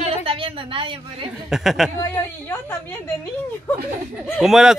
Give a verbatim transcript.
No lo está viendo nadie por eso. Digo yo, y yo también de niño. ¿Cómo era?